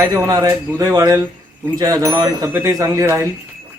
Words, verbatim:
जे होणार आहे, दूधही वाढेल, तुमच्या जनावरांची तब्येतही चांगली राहील.